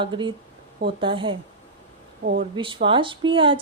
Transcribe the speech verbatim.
जागृत होता है और विश्वास भी आ